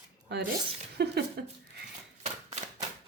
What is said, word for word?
अरे